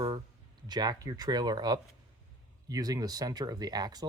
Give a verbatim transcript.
jack your trailer up using the center of the axle.